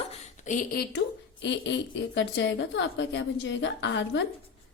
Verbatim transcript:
तो ए ए to A A cut जाएगा तो आपका क्या बन जाएगा आर वन